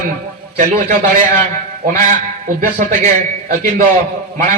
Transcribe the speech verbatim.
चालू हचो दाड़ेया उद्देश्य तेगे आकिन दो मांग